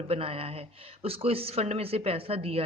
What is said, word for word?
बनाया है, उसको इस फंड में से पैसा दिया